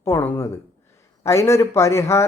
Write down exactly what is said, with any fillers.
അപ്പോൾ ഉണങ്ങുന്നത്. അതിനൊരു പരിഹാരം